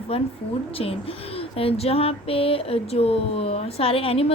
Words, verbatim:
one food chain, जहाँ पे जो सारे एनिमल